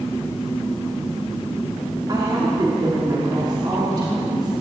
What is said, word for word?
I have been filling my glass all the times.